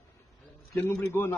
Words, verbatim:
Que ele não brigou nada.